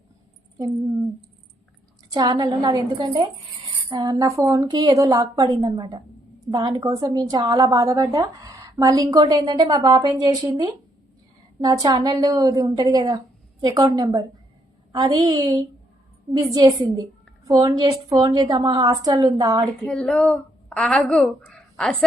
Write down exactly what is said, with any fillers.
ఛానల్లో నాది. ఎందుకంటే నా ఫోన్కి ఏదో లాక్ పడింది అనమాట, దానికోసం నేను చాలా బాధపడ్డా. మళ్ళీ ఇంకోటి ఏంటంటే మా పాప ఏం చేసింది, నా ఛానల్ ఇది ఉంటుంది కదా అకౌంట్ నెంబర్, అది మిస్ చేసింది. ఫోన్ చేసి ఫోన్ చేద్దాం, మా హాస్టల్ ఉందా ఆడికి. హలో ఆగు, అసలు